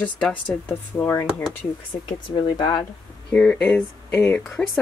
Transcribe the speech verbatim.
Just dusted the floor in here too because it gets really bad. Here is a Chrysa